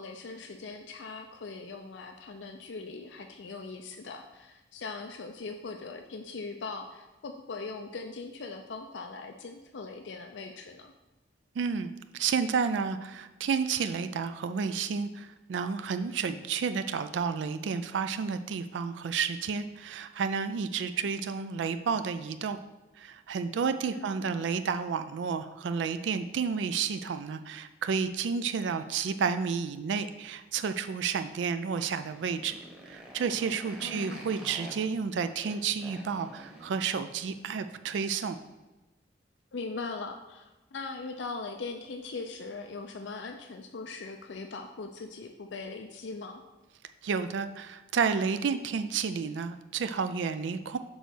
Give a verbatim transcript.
雷声时间差可以用来判断距离，还挺有意思的。像手机或者天气预报，会不会用更精确的方法来监测雷电的位置呢？嗯，现在呢，天气雷达和卫星能很准确地找到雷电发生的地方和时间，还能一直追踪雷暴的移动。很多地方的雷达网络和雷电定位系统呢，可以精确到几百米以内测出闪电落下的位置。这些数据会直接用在天气预报和手机 App 推送。明白了。那遇到雷电天气时，有什么安全措施可以保护自己不被雷击吗？有的，在雷电天气里呢，最好远离空